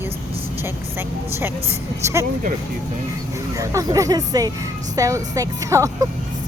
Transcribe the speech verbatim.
Check, sex, check, check. Well, we got a few things. I'm gonna say so, sex sounds.